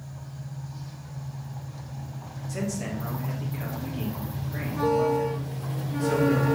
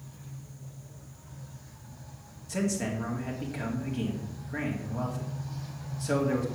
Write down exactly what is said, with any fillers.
Since then, Rome had become again grand and wealthy. So the